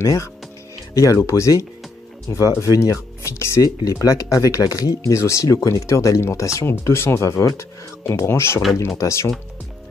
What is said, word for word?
Et à l'opposé, on va venir fixer les plaques avec la grille, mais aussi le connecteur d'alimentation deux cent vingt volts qu'on branche sur l'alimentation